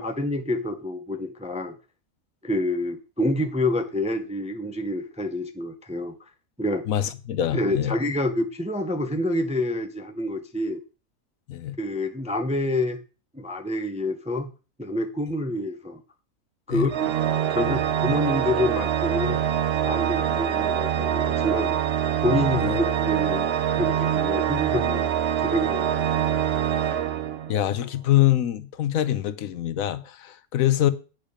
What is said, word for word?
아드님께서도 보니까 그 동기부여가 돼야지 움직이는 스타일이신 것 같아요. 그러니까 맞습니다. 예, 네. 자기가 그 필요하다고 생각이 돼야지 하는 거지, 네. 그 남의 말에 의해서, 남의 꿈을 위해서, 그 네. 결국 부모님들의 말씀을 아이들이 본인이 있는 그대로 움직이기가 힘들거든요, 제 생각에. 예, 아주 깊은 통찰이 느껴집니다. 그래서